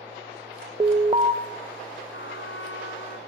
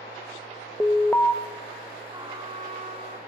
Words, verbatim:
(no speech)